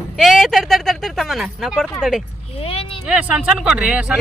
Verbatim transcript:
ಏ ತಡಿ ತಡಿ ತಡಿ ತಡಿ ತಮ್ಮನ ನಾ ಕೊಡ್ತೀನಿ ತಡಿ. ಏ ಸಣ್ಣ ಸಣ್ಣ ಕೊಡ್ರಿ.